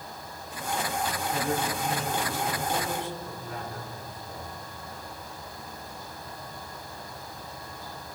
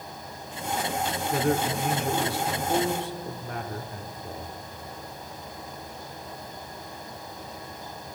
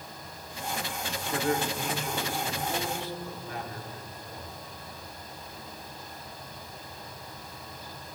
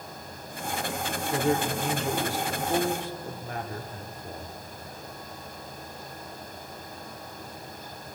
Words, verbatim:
Whether the angel is composed of matter and